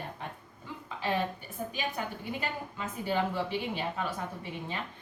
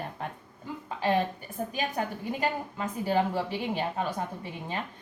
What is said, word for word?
dapat empat, eh, setiap satu ini kan masih dalam dua piring ya. Kalau satu piringnya